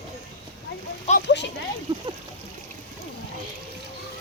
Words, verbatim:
Oh, push it.